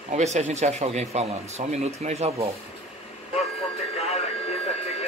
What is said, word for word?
Vamos ver se a gente acha alguém falando. Só um minuto que nós já voltamos.